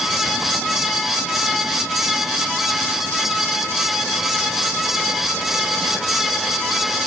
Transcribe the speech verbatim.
(no speech)